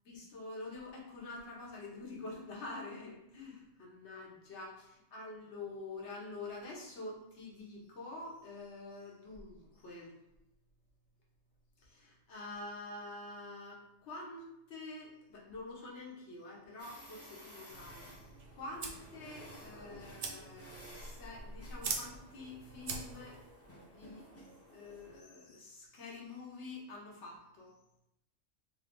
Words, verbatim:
visto, lo devo, ecco un'altra cosa che devo ricordare, mannaggia, allora, allora adesso ti dico, eh, dunque, uh, quante, beh, non lo so neanche io, eh, però forse tu lo sai, quante, eh, se, diciamo quanti film di eh, Scary Movie hanno fatto?